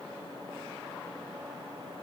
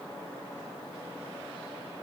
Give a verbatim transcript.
(no speech)